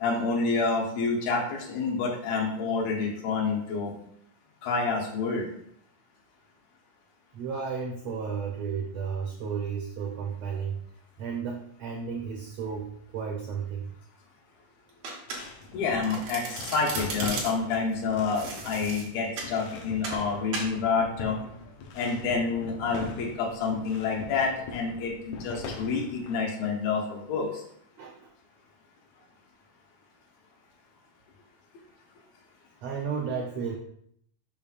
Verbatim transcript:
I'm only a few chapters in, but I'm already drawn into Kaya's world. You are in for a treat. The story is so compelling, and the ending is so quite something. Yeah, I'm excited. Uh, sometimes uh, I get stuck in a reading rut, uh, and then I'll pick up something like that, and it just reignites my love for books. I know that feeling.